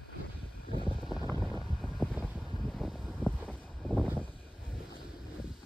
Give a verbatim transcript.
(no speech)